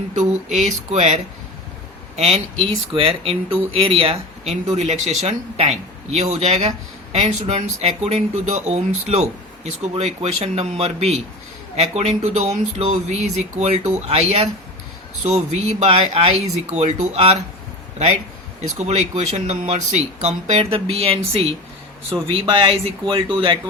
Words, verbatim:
into a square n e square into area into relaxation time, ये हो जाएगा। And students according to the Ohm's law, इसको बोलो equation number B, according to the Ohm's law v is equal to I R, so v bye i is equal to r, right. इसको बोलो equation number C, compare the b and c, so v bye i is equal to that